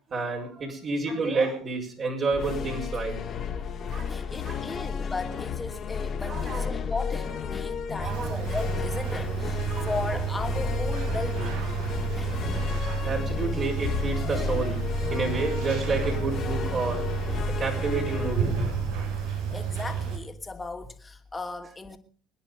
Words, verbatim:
and it's easy to let these enjoyable things slide. It is, but it is a, but it's important to make time for them, isn't it? For our own well-being. Absolutely, it feeds the soul in a way, just like a good book or a captivating movie. Exactly, it's about um, in